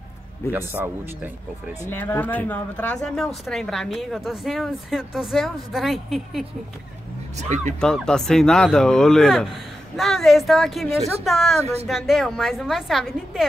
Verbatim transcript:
Beleza. Que a saúde tem pra oferecer. Lembra, meu irmão, vou trazer meus trem pra mim, que eu tô sem, eu tô sem os trem. Tá, tá sem nada, ô Leila? Não, eles estão aqui me ajudando, entendeu? Mas não vai ser a vida inteira.